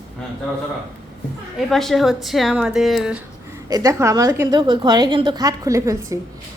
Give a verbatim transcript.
হ্যাঁ চলো চলো। এই পাশে হচ্ছে আমাদের, এই দেখো আমাদের কিন্তু ঘরে কিন্তু খাট খুলে ফেলছি,